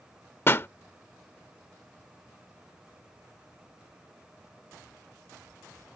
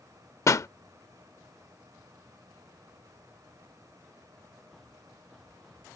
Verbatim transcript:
(no speech)